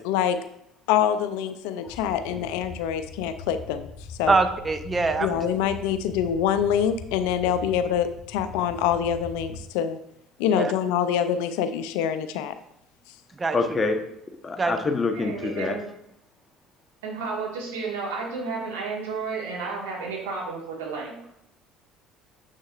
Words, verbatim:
like all the links in the chat in the Androids can't click them. So okay, yeah, yeah we might need to do one link, and then they'll be able to tap on all the other links to, you know, yeah. join all the other links that you share in the chat. Got okay, Got I should look into that. And Paula, just so you know, I do have an Android, and I don't have any problems with the link.